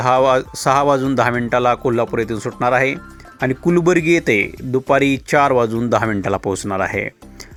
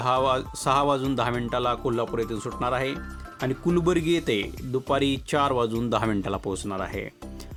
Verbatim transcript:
सहा वा सहा वाजून दहा मिनिटाला कोल्हापूर येथून सुटणार आहे आणि कुलबर्गी येथे दुपारी चार वाजून दहा मिनिटाला पोहोचणार आहे।